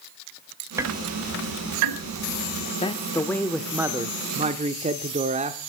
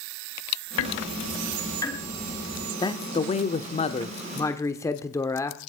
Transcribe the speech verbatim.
That's the way with Mother, Marjorie said to Dora.